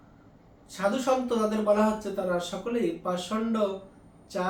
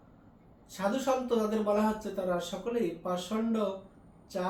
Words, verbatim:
সাধু সন্ত তাদের বলা হচ্ছে তারা সকলেই পাষণ্ড চা